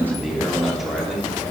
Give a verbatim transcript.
to the air, not driving.